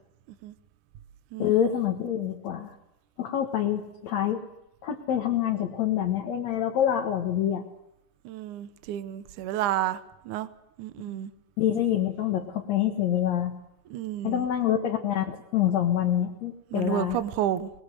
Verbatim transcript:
หรือสมัครที่อื่นดีกว่าก็เข้าไปสุดท้ายถ้าไปทำงานกับคนแบบนี้ยังไงเราก็ลาออกอยู่ดีอ่ะอืมจริงเสียเวลาเนาะอืมอืมดีซะอย่างไม่ต้องแบบเข้าไปให้เสียเวลาไม่ต้องนั่งรถไปทำงานหนึ่งสองวันเนี้ยมัน work from home